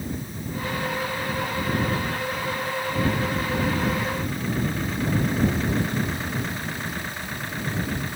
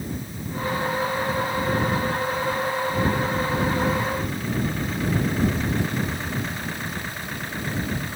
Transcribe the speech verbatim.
(no speech)